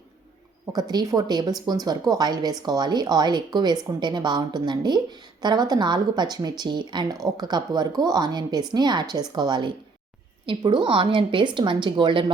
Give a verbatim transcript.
ఒక three four table spoons వరకు oil వేసుకోవాలి. ఆయిల్ ఎక్కువ వేసుకుంటేనే బాగుంటుందండి. తర్వాత నాలుగు పచ్చిమిర్చి అండ్ ఒక కప్పు వరకు ఆనియన్ పేస్ట్ని యాడ్ చేసుకోవాలి. ఇప్పుడు ఆనియన్ పేస్ట్ మంచి గోల్డెన్